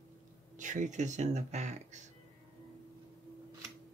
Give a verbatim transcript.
Truth is in the facts.